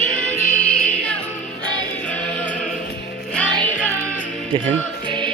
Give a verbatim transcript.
จะเห็น